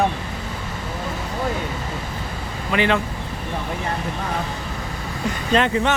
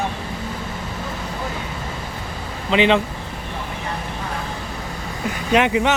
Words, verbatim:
วันนี้น้องย่างขึ้นมา